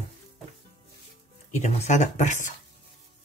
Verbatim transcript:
Idemo sada brzo.